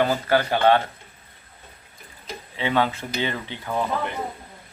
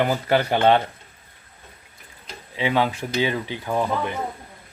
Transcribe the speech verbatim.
চমৎকার কালার। এই মাংস দিয়ে রুটি খাওয়া হবে।